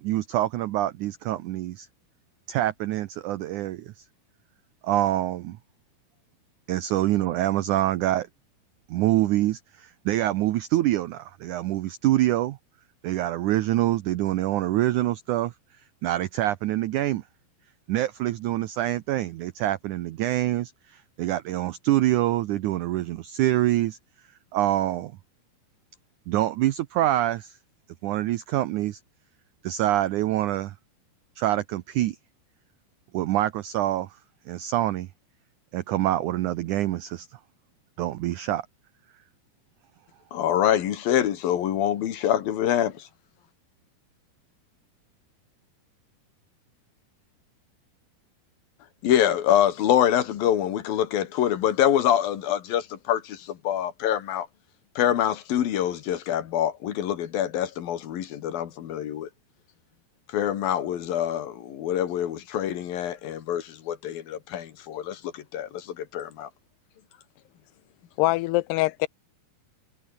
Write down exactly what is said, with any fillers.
you was talking about these companies tapping into other areas. Um, and so, you know, Amazon got movies. They got movie studio now. They got movie studio. They got originals. They doing their own original stuff. Now they tapping into gaming. Netflix doing the same thing. They tapping into games. They got their own studios. They doing original series. Um, don't be surprised if one of these companies decide they want to try to compete with Microsoft and Sony and come out with another gaming system. Don't be shocked. All right, you said it, so we won't be shocked if it happens. Yeah, uh, Lori, that's a good one. We could look at Twitter, but that was uh, uh, just a purchase of uh, Paramount. Paramount Studios just got bought. We can look at that. That's the most recent that I'm familiar with. Paramount was uh, whatever it was trading at, and versus what they ended up paying for. Let's look at that. Let's look at Paramount. While you're looking at that,